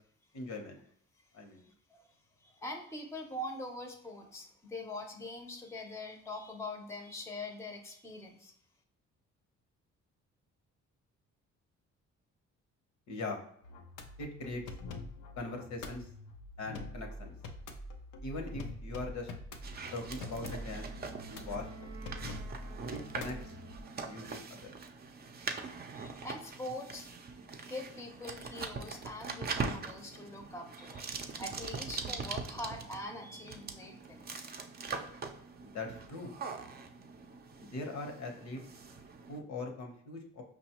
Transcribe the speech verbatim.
enjoyment. I mean, And people bond over sports. They watch games together, talk about them, share their experience. yeah, it creates conversations and connections. Even if you are just talking about the game you watch, it connects you to others. And sports give people heroes and role models to look up to. Athletes who work hard and achieve great things. That's true. There are athletes who overcome huge o-